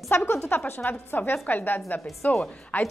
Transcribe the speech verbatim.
Sabe quando tu tá apaixonado que tu só vê as qualidades da pessoa? Aí